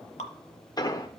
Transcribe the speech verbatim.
(no speech)